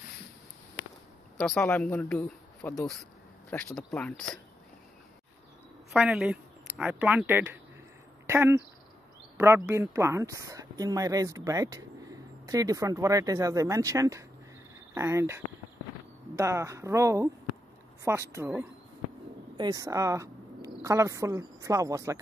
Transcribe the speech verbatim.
That's all I'm going to do for those rest of the plants. Finally, I planted ten broad bean plants in my raised bed, three different varieties as I mentioned, and the row, first row, is uh, colorful flowers like